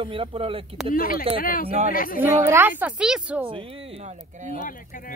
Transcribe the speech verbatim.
Mira, pero le quité no todo le creo, no, le creo. No, grasas hizo. Sí. No le creo. No le creo.